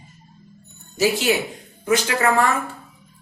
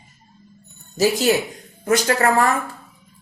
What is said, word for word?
देखिए पृष्ठ क्रमांक